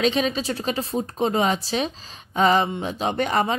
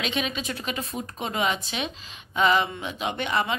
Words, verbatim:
এখানে একটা ছোটখাটো ফুড কোর্টও আছে তবে আমার